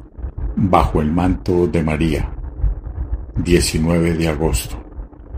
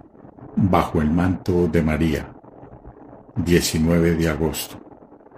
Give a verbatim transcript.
Bajo el manto de María, diecinueve de agosto.